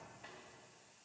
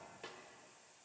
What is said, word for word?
(no speech)